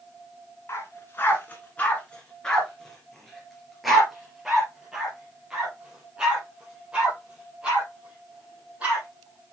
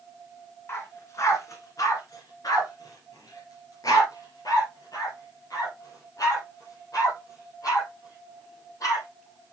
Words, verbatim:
(no speech)